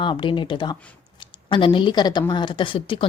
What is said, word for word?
அப்படின்னுட்டு தான் அந்த நெல்லிக்கரத்தை மரத்தை சுற்றி கொஞ்சம்